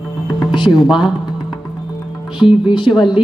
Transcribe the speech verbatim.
Shivba, ही विषवल्ली